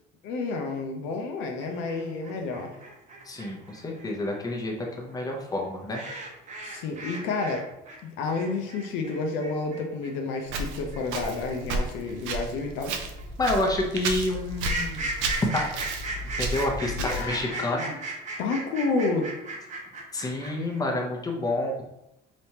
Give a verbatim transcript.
Não, bom não é, né? Mas é melhor. Sim, com certeza. Daquele jeito, daquela melhor forma, né? Sim, e cara, além de sushi, tu gosta de alguma outra comida mais típica fora da, da região assim, do Brasil e tal? Mas eu acho que um taco, entendeu? Aquele taco mexicano. Taco! Sim, mano, é muito bom.